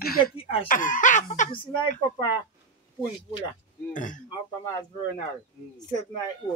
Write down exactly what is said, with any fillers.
get the ashes. It's like up a punch puller. After Mass Bernal. Set my